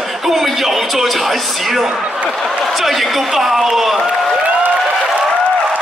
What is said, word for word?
咁我咪又再踩屎咯，真係型到爆啊！